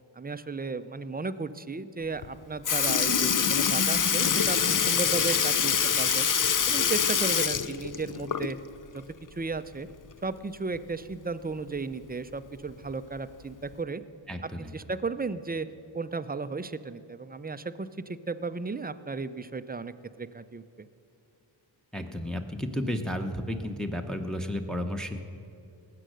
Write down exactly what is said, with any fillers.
আমি আসলে মানে মনে করছি যে আপনার দ্বারা এই যে যেকোনো কাজ আসলে সেটা আপনি সুন্দরভাবে কাটিয়ে উঠতে পারবেন এবং চেষ্টা করবেন আরকি নিজের মধ্যে যত কিছুই আছে সবকিছু একটা সিদ্ধান্ত অনুযায়ী নিতে। সবকিছুর ভালো খারাপ চিন্তা করে আপনি একদমই, চেষ্টা একদমই। করবেন যে কোনটা ভালো হয় সেটা নিতে এবং আমি আশা করছি ঠিকঠাকভাবে নিলে আপনার এই বিষয়টা অনেক ক্ষেত্রে কাটিয়ে উঠবে। একদমই। আপনি কিন্তু বেশ দারুণভাবে কিন্তু এই ব্যাপারগুলো আসলে পরামর্শ